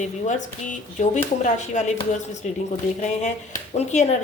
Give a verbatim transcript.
viewers की जो भी कुंभ राशि वाले व्यूअर्स इस रीडिंग को देख रहे हैं उनकी एनर्जी